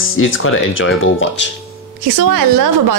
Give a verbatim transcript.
it's quite an enjoyable watch. Okay, so what I love about